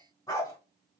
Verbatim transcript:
(no speech)